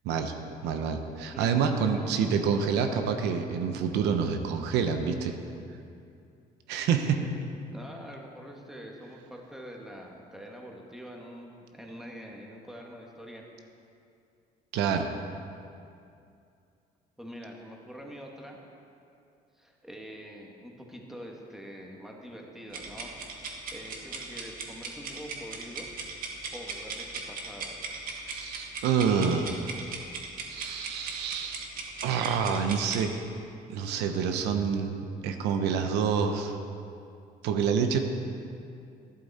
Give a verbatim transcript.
Mal, mal, mal. Además, con, si te congelás, capaz que en un futuro nos descongelan, ¿viste? No, a lo mejor este, somos parte de la cadena evolutiva en un, en una- en un cuaderno de historia. Claro. Pues mira, se me ocurre a mí otra, eh, un poquito este, más divertida, ¿no? Eh, ¿qué prefieres? ¿Comerte un huevo podrido o beber leche pasada? Ah, ah, no sé, no sé, pero son, es como que las dos, porque la leche